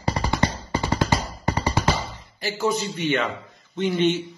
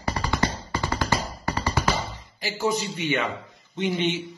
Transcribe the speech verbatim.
e così via. Quindi